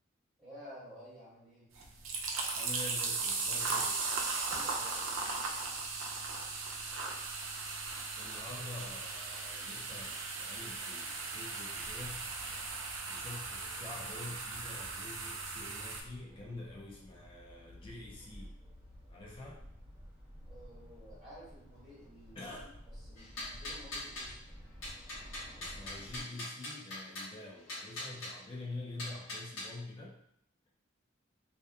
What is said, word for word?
يا لؤي عامل ايه؟ عامل ايه يا باشا؟ النهارده لسه قايل في الفيسبوك كده وشفت في عربية جديدة نزلت سياراتي جامدة أوي اسمها جي اي سي، عارفها؟ آه، عارف الموديل الموديل بس الموديل موديل ايه؟ اسمها جي اي سي امباو. لسه عربية جميلة جدا، عربية سيدان كده